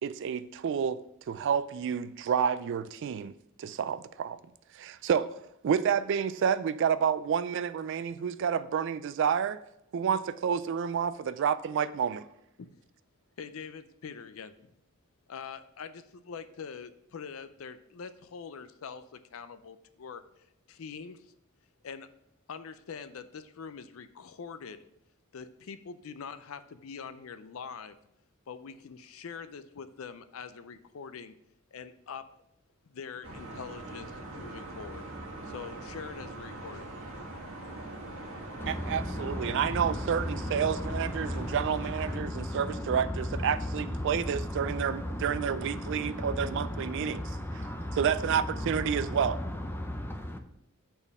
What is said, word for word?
It's a tool to help you drive your team to solve the problem. So with that being said, we've got about one minute remaining. Who's got a burning desire? Who wants to close the room off with a drop the mic moment? Hey, David, it's Peter again. Uh, I'd just like to put it out there. Let's hold ourselves accountable to our teams and understand that this room is recorded. The people do not have to be on here live, but we can share this with them as a recording and up their intelligence moving forward. So share it as a recording. Absolutely, and I know certain sales managers and general managers and service directors that actually play this during their during their weekly or their monthly meetings. So that's an opportunity as well.